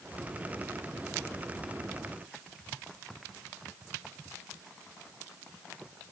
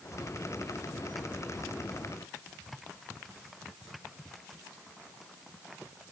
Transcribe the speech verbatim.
(no speech)